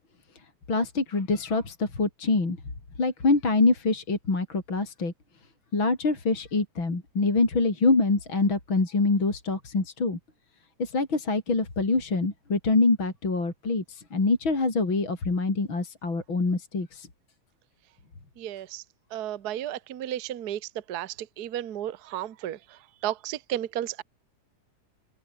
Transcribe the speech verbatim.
Plastic re- disrupts the food chain. Like when tiny fish eat microplastic, larger fish eat them, and eventually humans end up consuming those toxins too. It's like a cycle of pollution returning back to our plates, and nature has a way of reminding us our own mistakes. Yes, uh, bioaccumulation makes the plastic even more harmful. Toxic chemicals